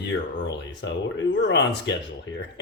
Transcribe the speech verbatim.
year early, so we're, we're on schedule here.